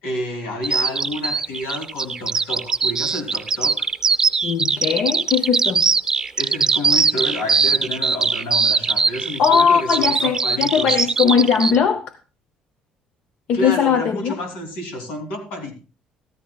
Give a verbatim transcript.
eh, había alguna actividad con toc toc. ¿Ubicás el toc toc? ¿Qué? ¿Qué es eso? Ese es como un instrumento, debe tener otro nombre allá, pero es un instrumento oh, que ya sé, ya sé cuál es, como el jam block. El claro, que usa la batería. Es mucho más sencillo, son dos palitos.